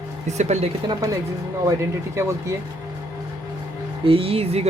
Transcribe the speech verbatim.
इससे पहले देखे थे ना अपन एग्जिस्टेंस ऑफ आइडेंटिटी क्या बोलती है, ए ई इज